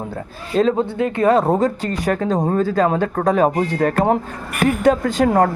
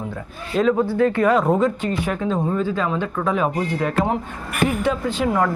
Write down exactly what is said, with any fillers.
বন্ধুরা এলোপ্যাথিতে কী হয় রোগের চিকিৎসা, কিন্তু হোমিওপ্যাথিতে আমাদের টোটালি অপোজিট হয়। কেমন ট্রিট দ্য পেশেন্ট নট